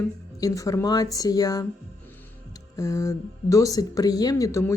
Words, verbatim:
інформація досить приємні, тому